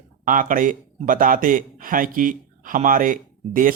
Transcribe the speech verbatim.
आंकड़े बताते हैं कि हमारे देश